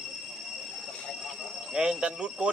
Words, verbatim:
Nghe anh ta nút côn.